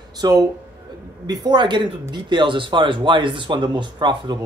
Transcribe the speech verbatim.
So before I get into details as far as why is this one the most profitable